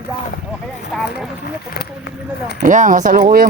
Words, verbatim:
O kaya itali mo sila, puputulin nyo na lang. Ayan, kasalukuyan